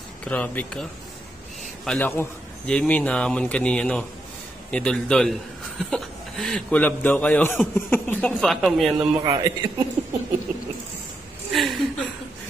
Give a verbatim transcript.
Grabe ka. Kala ko, Jamie, nahamon ka ni, ano, ni Doldol. Kulab daw kayo. Para may yan na makain.